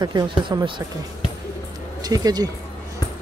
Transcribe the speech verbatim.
सके उसे समझ सकें। ठीक है जी।